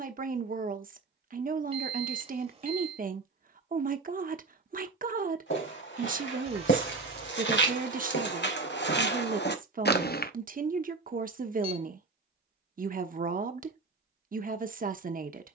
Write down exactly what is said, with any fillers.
My brain whirls. I no longer understand anything. Oh my God! My God! And she rose, with her hair disheveled and her lips foaming. Continued your course of villainy. You have robbed, you have assassinated.